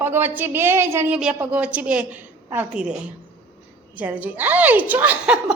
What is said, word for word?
પગ વચ્ચે બે જણીઓ બે પગો વચ્ચે બે આવતી રહે જ્યારે જોઈ આ